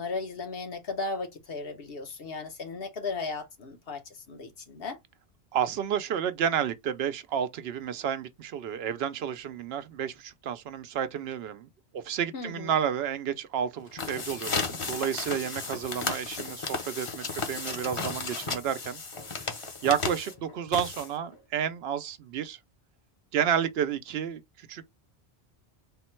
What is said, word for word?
Onları izlemeye ne kadar vakit ayırabiliyorsun? Yani senin ne kadar hayatının parçasında içinde? Aslında şöyle, genellikle beş altı gibi mesaim bitmiş oluyor. Evden çalıştığım günler beş buçuktan sonra müsaitim diyebilirim. Ofise Hı gittiğim hı. günlerde de en geç altı buçuk evde oluyorum. Dolayısıyla yemek hazırlama, eşimle sohbet etmek, köpeğimle biraz zaman geçirme derken yaklaşık dokuzdan sonra en az bir, genellikle de iki küçük